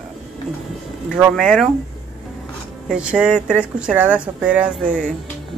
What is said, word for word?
romero. Le eché tres cucharadas soperas de